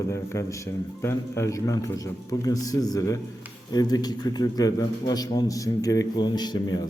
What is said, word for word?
Değerli kardeşlerim, ben Ercüment Hoca. Bugün sizlere evdeki kötülüklerden ulaşmamız için gerekli olan işlemi yazdım.